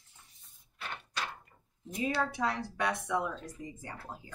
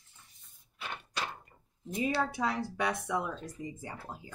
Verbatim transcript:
New York Times bestseller is the example here.